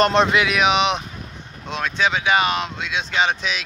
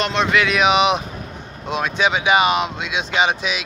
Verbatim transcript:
One more video. When we tip it down, we just gotta take